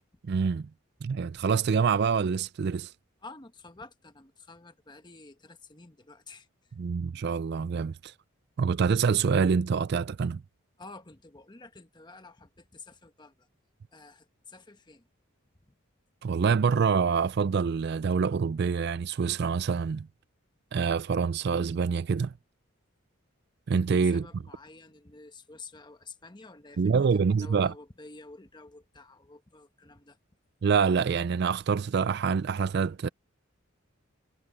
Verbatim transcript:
امم. ايوه، انت خلصت جامعة بقى ولا لسه بتدرس؟ اه انا اتخرجت، انا متخرج بقالي ثلاث سنين دلوقتي. مم، ما شاء الله جامد. ما كنت هتسأل سؤال انت وقطعتك انا. اه كنت بقول لك انت بقى لو حبيت تسافر بره، آه هتسافر فين؟ والله بره افضل دولة اوروبية، يعني سويسرا مثلا، آه فرنسا، اسبانيا كده. انت في ايه بت... سبب معين ان سويسرا او اسبانيا، ولا هي لا، فكرة انه دولة بالنسبة اوروبية والجو بتاع اوروبا والكلام ده؟ لا لا، يعني انا اخترت احلى احلى ثلاث